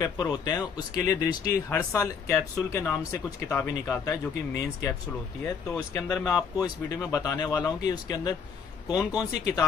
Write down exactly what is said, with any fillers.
Paper होते हैं उसके लिए दृष्टि हर साल कैप्सूल के नाम से कुछ किताबें निकालता है जो कि मेंस कैप्सूल होती है। तो इसके अंदर मैं आपको इस वीडियो में बताने वाला हूं कि उसके अंदर कौन कौन सी किताब